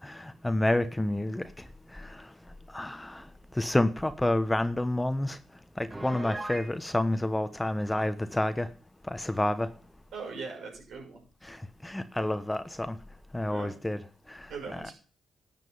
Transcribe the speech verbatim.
American music. There's some proper random ones. Like one of my favourite songs of all time is Eye of the Tiger by Survivor. Oh yeah, that's a good one. I love that song. I always did. Oh, that uh,